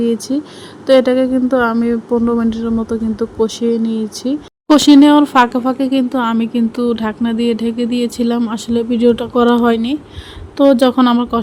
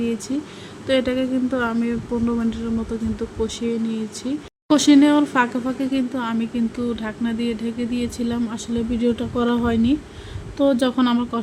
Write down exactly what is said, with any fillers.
দিয়েছি। তো এটাকে কিন্তু আমি পনেরো মিনিটের মতো কিন্তু কষিয়ে নিয়েছি। কষিয়ে নেওয়ার ফাঁকে ফাঁকে কিন্তু আমি কিন্তু ঢাকনা দিয়ে ঢেকে দিয়েছিলাম, আসলে ভিডিওটা করা হয়নি। তো যখন আমার